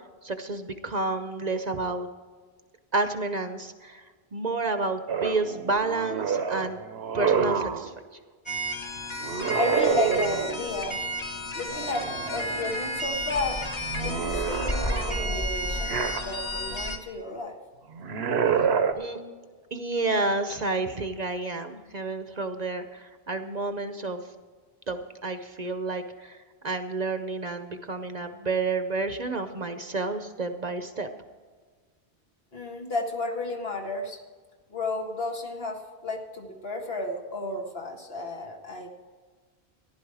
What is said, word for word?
success become less about achievements, more about peace, balance, and personal satisfaction. I really like that idea. Looking at what you're doing so far, maybe you should move in the direction that you want to your life. Mm, yes, I think I am. Even though there are moments of doubt, I feel like I'm learning and becoming a better version of myself step by step. Mm, that's what really matters. Growth doesn't have like to be perfect or fast. Uh, I